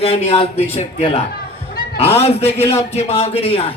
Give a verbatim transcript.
आज निषेध केला. आज देखील आमची मागणी आहे